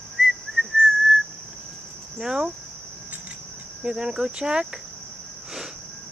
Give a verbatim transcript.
No? You're gonna go check?